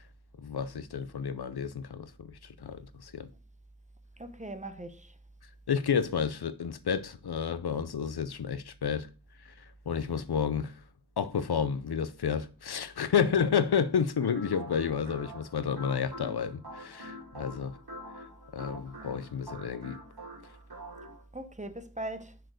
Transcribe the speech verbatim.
was ich denn von dem mal lesen kann. Das würde mich total interessieren. Okay, mache ich. Ich gehe jetzt mal ins ins Bett. Äh, bei uns ist es jetzt schon echt spät. Und ich muss morgen auch performen, wie das Pferd. Zum Glück nicht auf gleiche Weise, aber ich muss weiter an meiner Yacht arbeiten. Also ähm, brauche ich ein bisschen Energie. Okay, bis bald.